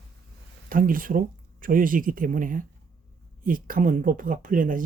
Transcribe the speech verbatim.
당길수록 조여지기 때문에 이 감은 로프가 풀려나지